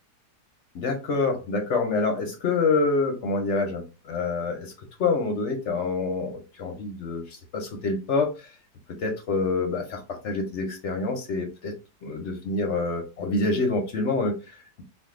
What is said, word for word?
D'accord, d'accord, mais alors est-ce que, heu, comment dirais-je? Heu, est-ce que toi, à un moment donné, tu as en tu as envie de, je sais pas, sauter le pas et peut-être, heu, bah, faire partager tes expériences et peut-être, heu, devenir, heu, envisager éventuellement, heu